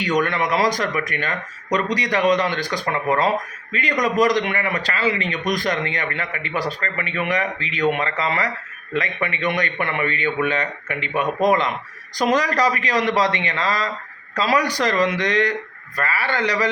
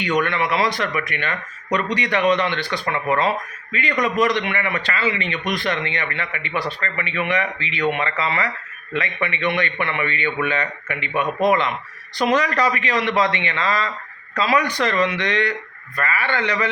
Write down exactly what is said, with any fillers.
வீடியோவில் நம்ம கமல் சார் பற்றின ஒரு புதிய தகவல் தான் வந்து டிஸ்கஸ் பண்ண போகிறோம். வீடியோக்குள்ளே போகிறதுக்கு முன்னாடி நம்ம சேனலுக்கு நீங்கள் புதுசாக இருந்தீங்க அப்படின்னா கண்டிப்பாக சப்ஸ்கிரைப் பண்ணிக்கோங்க, வீடியோவை மறக்காமல் லைக் பண்ணிக்கோங்க. இப்போ நம்ம வீடியோக்குள்ளே கண்டிப்பாக போகலாம். ஸோ முதல் டாப்பிக்கே வந்து பார்த்திங்கன்னா கமல் சார் வந்து வேறு லெவல்